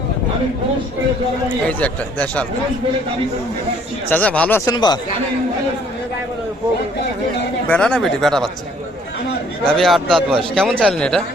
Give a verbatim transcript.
এই যে একটা দেশাল। চাচা ভালো আছেন বা? বেড়া না বেটি? বেড়া বাচ্চা, গাভী আট দাঁত বয়স। কেমন চাইলেন এটা?